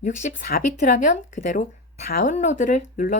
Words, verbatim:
육십사 비트라면 그대로 다운로드를 눌러